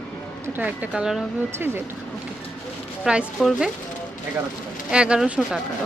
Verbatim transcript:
এটা একটা কালার হবে হচ্ছে যেটা। ওকে, প্রাইস পড়বে এগারোশো টাকা।